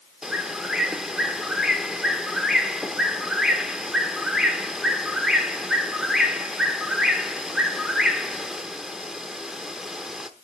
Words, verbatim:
(no speech)